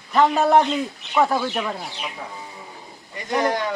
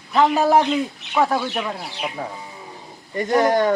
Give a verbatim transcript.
ঠান্ডা লাগলে কথা কইতে পারে না। এই যে